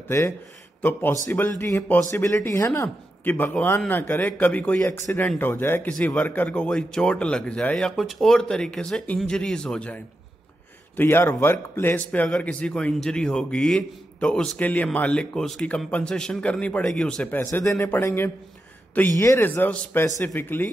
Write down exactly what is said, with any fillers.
तो पॉसिबिलिटी है पॉसिबिलिटी है ना कि भगवान ना करे कभी कोई एक्सीडेंट हो जाए, किसी वर्कर को कोई चोट लग जाए या कुछ और तरीके से इंजरीज हो जाए। तो यार वर्क प्लेस पे अगर किसी को इंजरी होगी तो उसके लिए मालिक को उसकी कंपनसेशन करनी पड़ेगी, उसे पैसे देने पड़ेंगे। तो ये रिजर्व स्पेसिफिकली